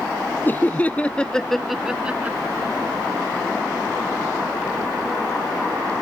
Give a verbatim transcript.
(no speech)